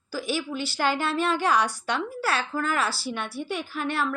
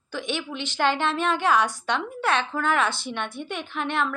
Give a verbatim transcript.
তো এই পুলিশ লাইনে আমি আগে আসতাম, কিন্তু এখন আর আসি না, যেহেতু এখানে আমরা